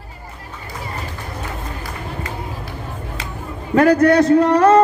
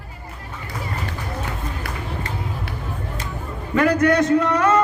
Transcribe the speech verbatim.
मेरे जय श्री राम।